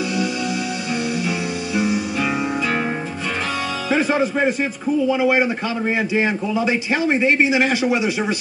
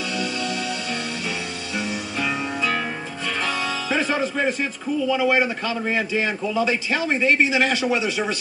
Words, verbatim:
Minnesota's Greatest Hits, Cool one oh eight on the Common Man, Dan Cole. Now, they tell me, they being the National Weather Service,